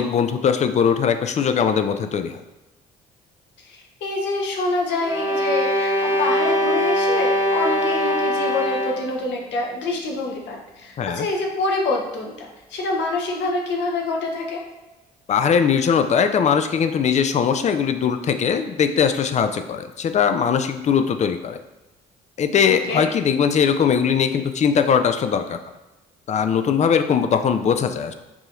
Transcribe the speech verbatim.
বন্ধুত্ব আসলে গড়ে ওঠার একটা সুযোগ আমাদের মধ্যে তৈরি হয়। এই যে শোনা যায় যে পাহাড়ে ঘুরে এসে অনেকেই নাকি জীবনের প্রতি নতুন একটা দৃষ্টিভঙ্গি পান। হ্যাঁ। আচ্ছা, এই যে পরিবর্তনটা সেটা মানসিকভাবে কিভাবে ঘটে থাকে? পাহাড়ের নির্জনতা এটা মানুষকে কিন্তু নিজের সমস্যা এগুলি দূর থেকে দেখতে আসলে সাহায্য করে। সেটা মানসিক দূরত্ব তৈরি করে। এতে ওকে। হয় কি দেখবেন যে এরকম এগুলি নিয়ে কিন্তু চিন্তা করাটা আসলে দরকার হয়। আর নতুনভাবে এরকম তখন বোঝা যায়।